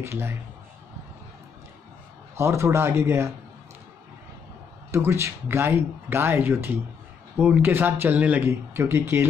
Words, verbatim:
खिलाए। और थोड़ा आगे गया तो कुछ गाय गाय जो थी वो उनके साथ चलने लगी, क्योंकि केले